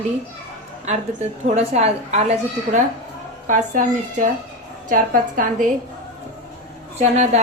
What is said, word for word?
अर्धा तर थोडासा आल्याचा तुकडा, पाच सहा मिरच्या, चार पाच कांदे, चना डाळ,